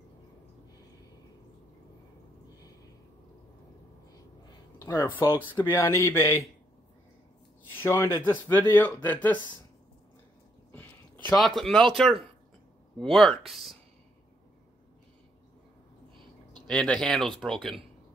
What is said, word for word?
Alright folks, it's gonna be on eBay, showing that this video, that this chocolate melter works. And the handle's broken.